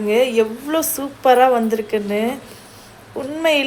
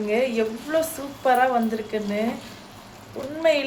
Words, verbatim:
எவ்வளோ சூப்பராக வந்திருக்குன்னு உண்மையில்